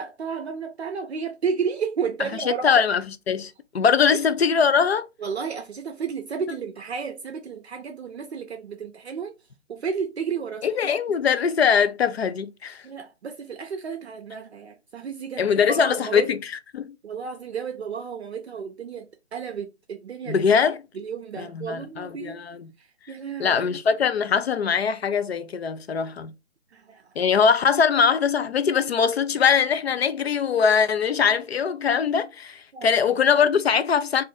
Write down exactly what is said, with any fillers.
لقطتها النملة بتاعنا وهي بتجري والتانية قفشتها وراها. ولا ما قفشتهاش برضه لسه بتجري وراها؟ والله قفشتها، فضلت سابت الامتحان سابت الامتحان جد، والناس اللي كانت بتمتحنهم وفضلت تجري وراها. ايه ده؟ ايه المدرسة التافهة دي؟ لا بس في الاخر خدت على دماغها يعني. صاحبتي دي جابت المدرسة ولا باباها ومامتها، صاحبتك؟ والله العظيم جابت باباها ومامتها والدنيا اتقلبت، الدنيا بجد؟ بتقلب اليوم يا ده والله نهار العظيم. ابيض. يا لا لهوي. مش فاكرة ان حصل معايا حاجة زي كده بصراحة. يعني هو حصل مع واحدة صاحبتي بس ما وصلتش بقى ان احنا نجري ومش عارف ايه والكلام ده. كان وكنا برضو ساعتها في سنة